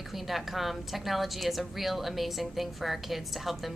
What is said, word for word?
queen dot com. Technology is a real amazing thing for our kids to help them